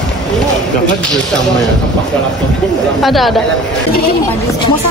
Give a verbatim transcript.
Gak kan juga sama ya? Ada ada.